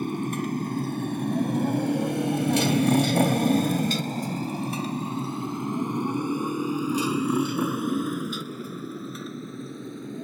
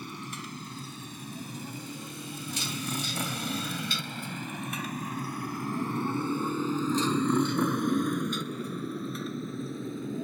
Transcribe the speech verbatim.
(no speech)